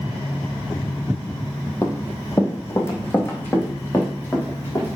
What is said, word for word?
(no speech)